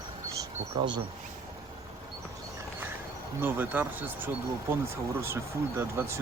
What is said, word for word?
Pokażę. Nowe tarcze z przodu, opony całoroczne Fulda dwa tysiące